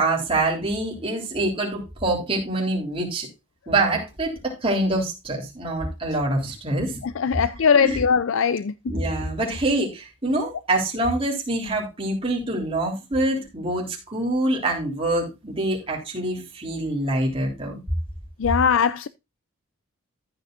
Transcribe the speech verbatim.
Our salary is equal to pocket money, which but with a kind of stress, not a lot of stress. Accurate, you are right. Yeah, but hey, you know, as long as we have people to laugh with, both school and work, they actually feel lighter though. Yeah, absolutely.